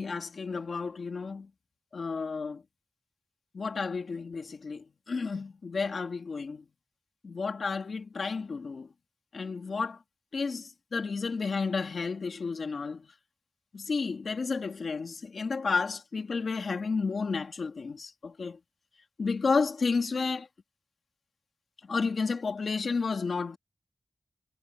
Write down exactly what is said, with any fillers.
asking about, you know, uh, what are we doing basically? Where are we going? What are we trying to do? And what is the reason behind our health issues and all? See, there is a difference. In the past, people were having more natural things, okay? Because things were, or you can say population was not